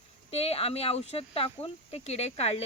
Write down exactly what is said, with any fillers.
ते आम्ही औषध टाकून ते किडे काढले.